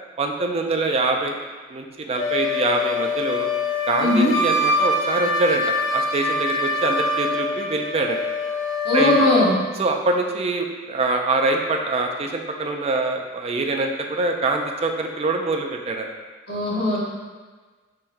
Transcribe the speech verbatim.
పంతొమ్మిది వందల యాభై నుంచి నలభై ఐదు, యాభై మధ్యలో హుహు. గాంధీజీ అన్నమాట ఒకసారి వచ్చాడంట. ఆ స్టేషన్ దగ్గరికొచ్చి అందరికి చేతులు ఊపి వెళ్ళిపోయాడంట ట్రైన్‌లో. ఓహ్! సో, అప్పటినుంచి ఆహ్, ఆ రైలు పట్ ఆ స్టేషన్ పక్కన ఉన్న ఏరియానంతా కూడా గాంధీ చౌక్ అని పిలవడం మొదలుపెట్టాడన్నమాట. ఓహో!